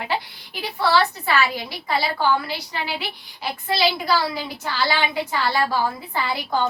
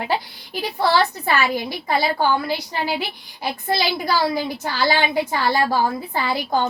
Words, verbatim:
ఇది ఫస్ట్ శారీ అండి. Colour combination అనేది ఎక్సలెంట్ గా ఉందండి, చాలా అంటే చాలా బాగుంది శారీ.